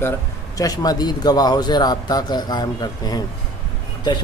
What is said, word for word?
कर चश्मदीद गवाहों से राब्ता कायम करते हैं।